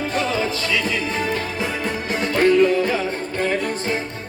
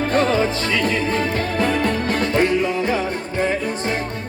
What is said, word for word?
흘러간 내 인생